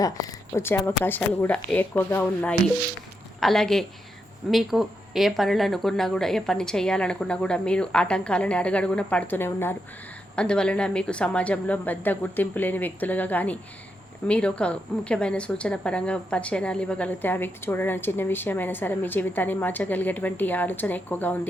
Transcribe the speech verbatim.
వచ్చే అవకాశాలు కూడా ఎక్కువగా ఉన్నాయి. అలాగే మీకు ఏ పనులు అనుకున్నా కూడా, ఏ పని చేయాలనుకున్నా కూడా మీరు ఆటంకాలని అడుగడుగున పడుతూనే ఉన్నారు. అందువలన మీకు సమాజంలో పెద్ద గుర్తింపు లేని వ్యక్తులుగా కానీ, మీరు ఒక ముఖ్యమైన సూచన పరంగా పరిచయాలు ఇవ్వగలిగితే ఆ వ్యక్తి చూడడానికి చిన్న విషయమైనా సరే మీ జీవితాన్ని మార్చగలిగేటువంటి ఆలోచన ఎక్కువగా ఉంది.